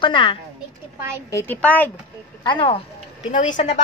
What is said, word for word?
Ko na? eighty-five. eighty-five. Ano? Pinawisan na ba?